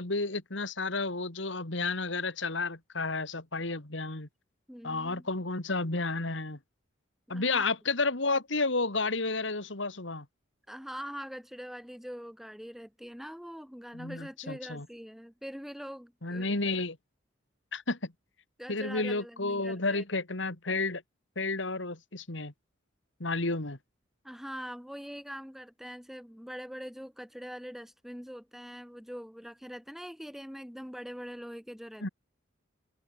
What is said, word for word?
अभी इतना सारा वो जो अभियान वगैरह चला रखा है, सफाई अभियान, और हम्म। कौन कौन सा अभियान है। अभी हाँ आपके तरफ वो आती है वो गाड़ी वगैरह जो सुबह सुबह। हाँ हाँ, कचड़े वाली जो गाड़ी रहती है ना, वो गाना बजाते अच्छा हुए अच्छा। जाती है, फिर भी लोग हाँ, नहीं अ, नहीं। फिर कचड़ा भी अलग लोग अलग को नहीं उधर ही करते। फेंकना, फील्ड फील्ड और उस इसमें नालियों में। हाँ, वो यही काम करते हैं, ऐसे बड़े बड़े जो कचड़े वाले डस्टबिन होते हैं, वो जो रखे रहते हैं ना एक एरिया में, एकदम बड़े बड़े लोहे के जो रहते